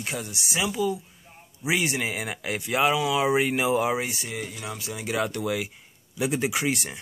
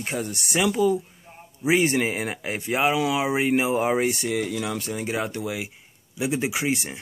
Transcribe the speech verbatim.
Because of simple reasoning, and if y'all don't already know, already said, you know what I'm saying, get out the way. Look at the creasing.